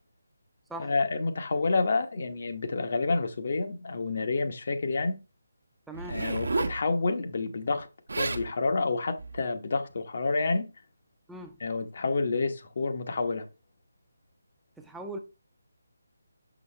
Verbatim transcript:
صح. آه، المتحولة بقى يعني بتبقى غالبا رسوبية أو نارية، مش فاكر يعني. تمام. آه، وبتتحول بال- بالضغط أو بالحرارة أو حتى بضغط وحرارة يعني. امم. آه، وتتحول لصخور متحولة. تتحول